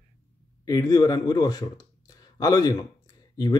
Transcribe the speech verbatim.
എഴുതി വരാൻ ഒരു വർഷം എടുത്തു. ആലോചിക്കണം, ഇവർ